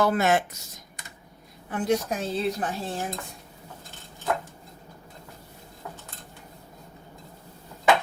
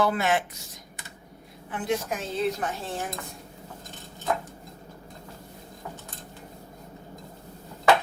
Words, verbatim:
all mixed. I'm just going to use my hands.